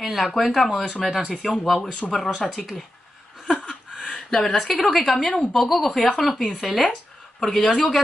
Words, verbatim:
En la cuenca, modo de sombra de transición. Wow, es súper rosa chicle. La verdad es que creo que cambian un poco cogidas con los pinceles, porque ya os digo que